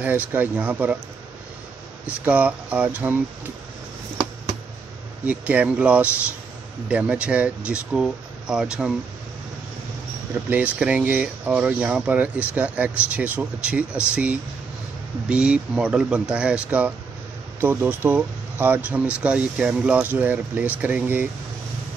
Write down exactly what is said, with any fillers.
है इसका यहाँ पर। इसका आज हम ये कैम ग्लास डैमेज है जिसको आज हम रिप्लेस करेंगे। और यहाँ पर इसका एक्स छः सौ अस्सी बी मॉडल बनता है इसका। तो दोस्तों आज हम इसका ये कैम ग्लास जो है रिप्लेस करेंगे।